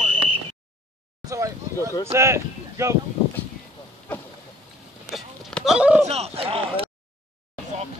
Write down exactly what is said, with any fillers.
Go, Chris. Set, go. Oh!